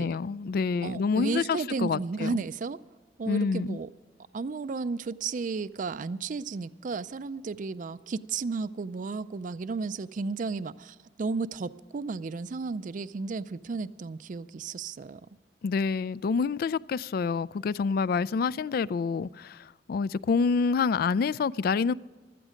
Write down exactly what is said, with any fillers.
네요. 네. 어 너무 힘드셨을 것 위탁된 같아요. 공간에서 어 이렇게 음. 뭐 아무런 조치가 안 취해지니까 사람들이 막 기침하고 뭐 하고 막 이러면서 굉장히 막 너무 덥고 막 이런 상황들이 굉장히 불편했던 기억이 있었어요. 네. 너무 힘드셨겠어요. 그게 정말 말씀하신 대로 어 이제 공항 안에서 기다리는